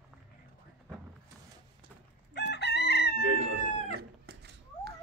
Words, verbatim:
Belli